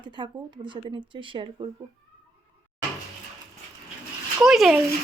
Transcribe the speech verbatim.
থাকো, তোমাদের সাথে নিশ্চয়ই শেয়ার করবো। কই যাই